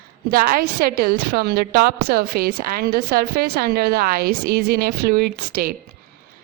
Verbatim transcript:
The ice settles from the top surface and the surface under the ice is in a fluid state.